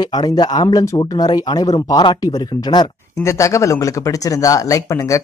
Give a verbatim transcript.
அடைந்த ஆம்புலன்ஸ் ஓட்டுநரை அனைவரும் பாராட்டி வருகின்றனர். இந்த தகவல் உங்களுக்கு பிடிச்சிருந்தா லைக் பண்ணுங்க.